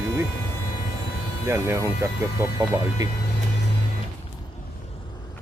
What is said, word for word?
ਜੂਗੀ। ਲਿਆਉਂਦੇ ਹਾਂ ਹੁਣ ਚੱਕ ਕੇ ਉੱਤੋਂ ਆਪਾਂ ਬਾਲਟੀ।